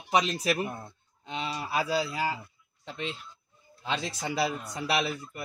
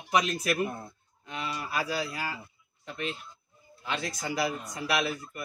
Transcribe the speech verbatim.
Berlin सेबुङ आज यहाँ सबै हार्दिक सन्दा सन्दालजीको